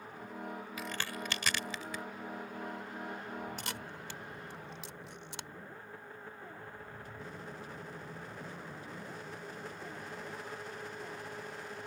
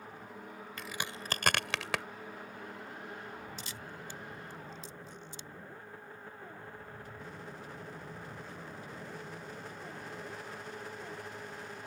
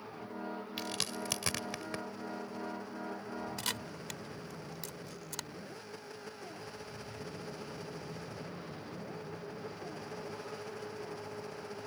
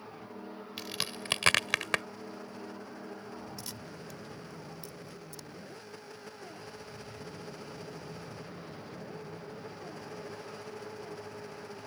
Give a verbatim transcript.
(no speech)